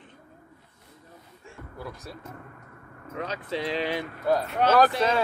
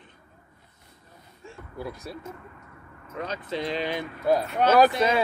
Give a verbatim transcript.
Roxanne? Roxanne! Roxanne! Roxanne!